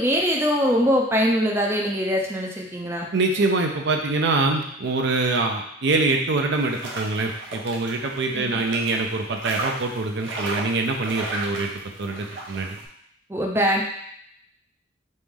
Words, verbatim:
வேறு எதுவும் ரொம்ப பயனுள்ளதாக நீங்க எதையாச்சும் நினைச்சிருக்கீங்களா? நிச்சயமா இப்ப பார்த்தீங்கன்னா, ஒரு ஏழு, எட்டு வருடம் எடுத்துக்கோங்களேன். இப்போ உங்ககிட்ட போயிட்டு நான் நீங்க எனக்கு ஒரு ரூ. பத்தாயிரம் போட்டு விடுங்கன்னு சொல்லுவேன். நீங்க என்ன பண்ணியிருப்பீங்க ஒரு எட்டு, பத்து வருடத்துக்கு முன்னாடி? ஓ பேங்க்